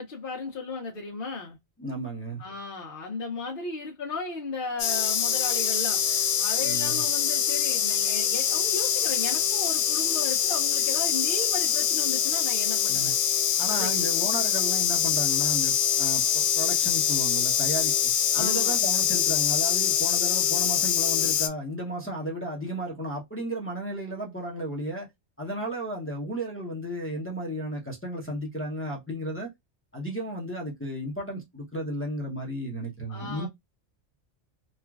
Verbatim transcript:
வச்சு பாருன்னு சொல்லுவாங்க தெரியுமா? ஆமாங்க. ஆ அந்த மாதிரி இருக்கணும் இந்த முதலாளிகள்லாம். அது இல்லாம வந்து சரி நான் எ எ அவங்க யோசிக்கிறாங்க. எனக்கும் ஒரு குடும்பம் இருக்கு. அவங்களுக்கு ஏதாவது இதே மாரி பிரச்சனை வந்துச்சுன்னா நான் என்ன பண்ணுவேன்? ஆனா இந்த ஓனர்கள்லாம் என்ன பண்றாங்கன்னா, அந்த அ ப்ரொ புரொடக்ஷன் சொல்லுவாங்கல்ல, தயாரிப்பு. அதுல ஆமா. தான் கவனம் செலுத்துறாங்க. அதாவது போன தடவ போன மாசம் இவ்வளவு வந்திருக்கா, இந்த மாசம் அதை விட அதிகமா இருக்கணும் அப்படிங்கிற மனநிலையில தான் போறாங்களே ஒழிய, அதனால அந்த ஊழியர்கள் வந்து எந்த மாதிரியான கஷ்டங்கள சந்திக்கிறாங்க அப்படிங்கிறத அதிகமா வந்து அதுக்கு இம்பார்ட்டன்ஸ் குடுக்குறது இல்லங்கிற மாரி நினைக்கிறேன் ஆ. நானு. நீ